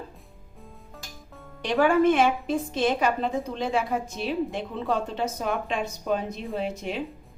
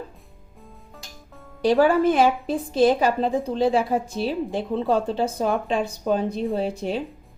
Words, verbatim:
এবার আমি এক পিস কেক আপনাদের তুলে দেখাচ্ছি। দেখুন কতটা সফট আর স্পঞ্জি হয়েছে।